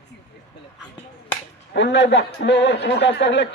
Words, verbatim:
पुन्हा एकदा slower shoot टाकले